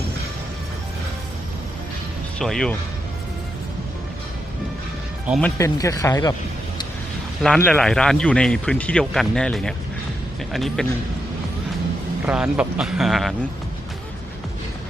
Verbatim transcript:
สวยอยู่อ๋อมันเป็นคล้ายๆแบบร้านหลายๆร้านอยู่ในพื้นที่เดียวกันแน่เลยเนี่ยอันนี้เป็นร้านแบบอาหาร